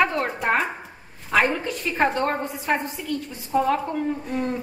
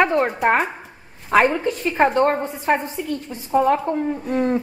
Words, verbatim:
Tá? Aí o liquidificador, vocês fazem o seguinte, vocês colocam um, um